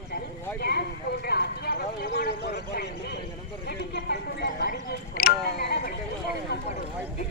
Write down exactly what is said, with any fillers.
நடிக்கப்பட்டுள்ள வரியை நடவடிக்கை